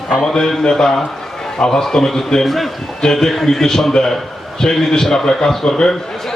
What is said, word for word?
আমাদের নেতা আভাস কমিটিতে যে দিক নির্দেশন দেয় সেই নির্দেশনে আপনারা কাজ করবেন।